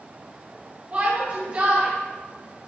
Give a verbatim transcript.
Why would you die?